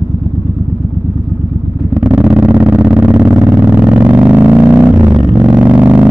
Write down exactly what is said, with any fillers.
(no speech)